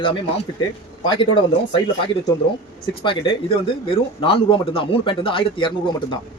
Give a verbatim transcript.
எல்லாமே மாம் ஃபிட் பாக்கெட்டோட வந்துரும். சைடுல பாக்கெட் வச்சு வந்துரும். Six pocket. இது வந்து வெறும் நானூறு ரூபாய் மட்டும் தான். மூணு பேண்ட் வந்து ஆயிரத்தி இருநூறு ரூபாய் மட்டும் தான்.